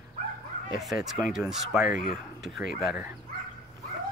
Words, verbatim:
if it's going to inspire you to create better.